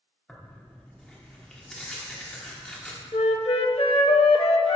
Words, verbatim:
(no speech)